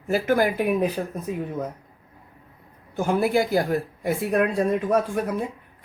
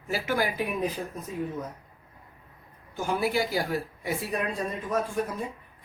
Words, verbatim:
Electromagnetic induction से use हुआ है। तो हमने क्या किया, फिर ऐसी करंट जनरेट हुआ तो फिर हमने